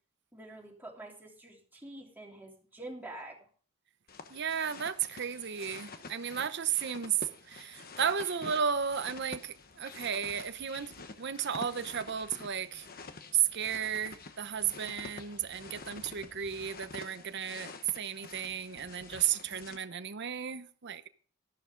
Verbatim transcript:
literally put my sister's teeth in his gym bag. Yeah, that's crazy. I mean, that just seems, that was a little, I'm like, okay, if he went went to all the trouble to like scare the husband and get them to agree that they weren't gonna say anything and then just to turn them in anyway, like